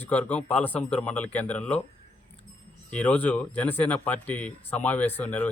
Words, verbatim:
నియోజకవర్గం పాలసముద్రం మండల కేంద్రంలో ఈరోజు జనసేన పార్టీ సమావేశం నిర్వహించారు.